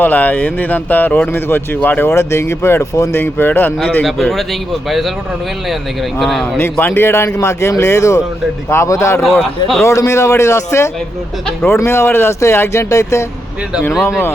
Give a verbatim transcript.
ఏంది ఇదంతా రోడ్డు మీదకి వచ్చి వాడు ఎవడో దెంగిపోయాడు, ఫోన్ దెంగిపోయాడు, అన్ని దెంగిపోయాడు. నీకు బండి వేయడానికి మాకేం లేదు, కాకపోతే ఆ రోడ్ రోడ్డు మీద పడి వస్తే రోడ్డు మీద పడి వస్తే యాక్సిడెంట్ అయితే మినిమం